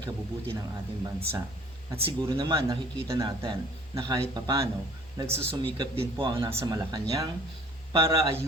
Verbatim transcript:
kabubuti ng ating bansa. At siguro naman nakikita natin na kahit papano, nagsusumikap din po ang nasa Malacanang para ayusin